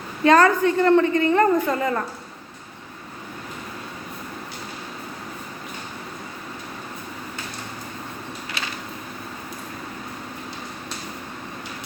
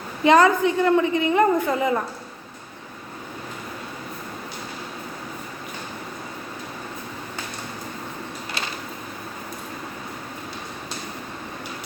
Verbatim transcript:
யார் சீக்கிரம் முடிக்கிறீங்களோ அவங்க சொல்லலாம்.